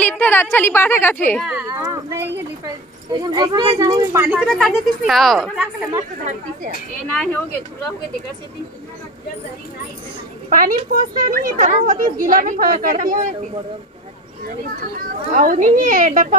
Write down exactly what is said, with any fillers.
litre अच्छा लिपा थे का थे पानी के काट देती थी हां ए ना हो गए थोड़ा हो गए देखा से थी पानी पोसते नहीं तब होती गीला में करती है और नहीं है डब्बा